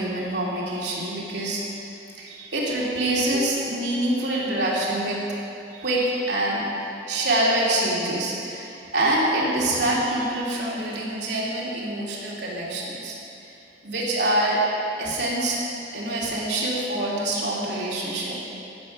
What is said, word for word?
in communication because it replaces meaningful interaction with quick and shallow exchanges, and it distracts people from building genuine emotional connections, which are essence, you know, essential for the strong relationship.